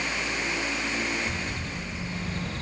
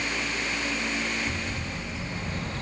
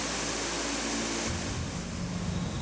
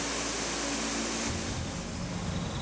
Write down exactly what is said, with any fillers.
(no speech)